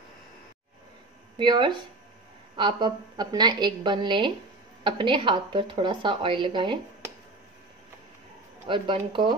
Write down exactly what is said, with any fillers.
viewers, आप अब अपना एक बन लें, अपने हाथ पर थोड़ा सा ऑयल लगाएं और बन को